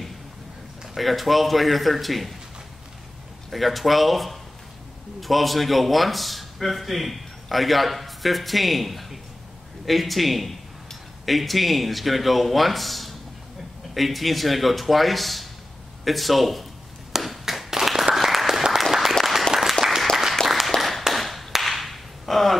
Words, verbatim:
I got twelve, do I hear thirteen? I got twelve. twelve's going to go once. fifteen. I got fifteen. eighteen. eighteen is going to go once. eighteen is going to go twice. It's sold. Uh,